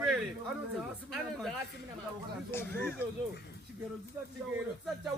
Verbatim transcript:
Anonza asimina makuzo. Chigero chisachaura.